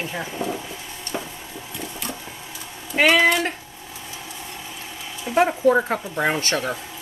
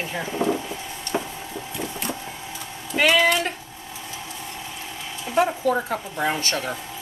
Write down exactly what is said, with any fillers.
in here. And about a quarter cup of brown sugar.